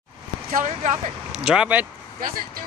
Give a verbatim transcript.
Tell her to drop it. Drop it. Drop it.